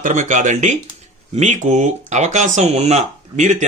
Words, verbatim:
మాత్రమే కాదండి, మీకు అవకాశం ఉన్నా మీరు